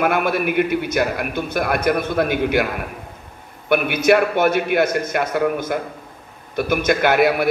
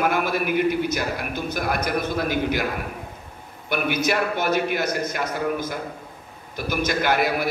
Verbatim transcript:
मनामध्ये निगेटिव्ह विचार आणि तुमचं आचरणसुद्धा निगेटिव्ह राहणार. पण विचार पॉझिटिव्ह असेल शास्त्रानुसार तर तुमच्या कार्यामध्ये